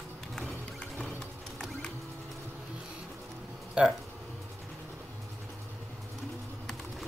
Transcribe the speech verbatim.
Alright.